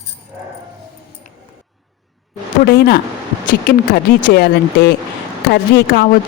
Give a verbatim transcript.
ఎప్పుడైనా chicken curry చేయాలంటే curry కావచ్చు,